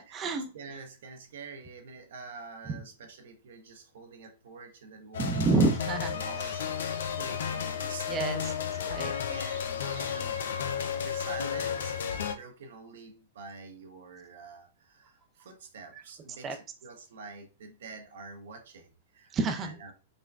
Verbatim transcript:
It's kind of it's kind of scary, I mean, uh, especially if you're just holding a torch and then walking along the street. Yes, that's right. and and your silence is broken only by your uh, footsteps. It makes it Footsteps. feels like the dead are watching, and uh,